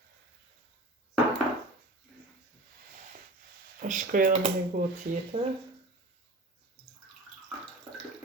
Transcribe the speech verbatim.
Square di gottiete.